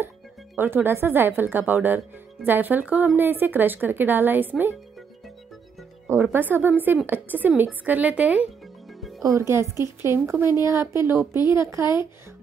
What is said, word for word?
और थोड़ा सा जायफल का पाउडर। जायफल को हमने ऐसे क्रश करके डाला इसमें और बस अब हम इसे अच्छे से मिक्स कर लेते हैं। और गैस की फ्लेम को मैंने यहाँ पे लो पे ही रखा है